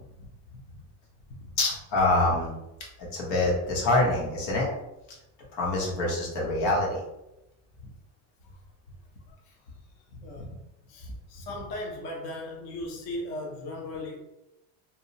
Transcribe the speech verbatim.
Um, it's a bit disheartening, isn't it? The promise versus the reality. Uh, Sometimes, but then you see uh, generally